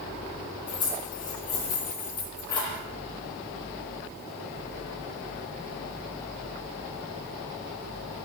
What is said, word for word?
(no speech)